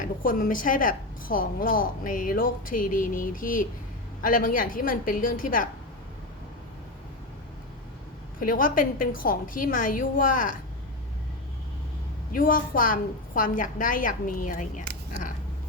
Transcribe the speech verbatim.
ทุกคนมันไม่ใช่แบบของหลอกในโลก ทรี ดี นี้ที่อะไรบางอย่างที่มันเป็นเรื่องที่แบบเขาเรียกว่าเป็นเป็นของที่มายั่วยั่วความความอยากได้อยากมีอะไรเงี้ยนะคะ